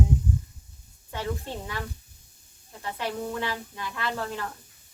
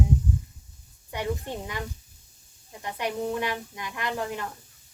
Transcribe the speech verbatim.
ใส่ลูกศิลป์นำแล้วก็ใส่หมูนำน่าทานบ่พี่น้อง